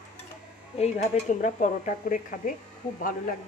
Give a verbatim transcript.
এইভাবে তোমরা পরোটা করে খাবে, খুব ভালো লাগবে।